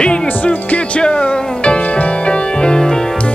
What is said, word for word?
Eating soup kitchen.